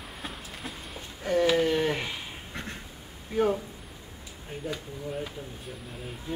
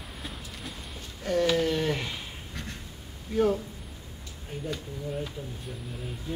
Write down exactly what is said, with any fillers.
Eh, io hai detto un'oretta, mi fermerei.